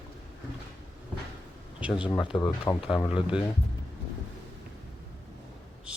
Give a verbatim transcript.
İkinci mərtəbədə tam təmirlidir.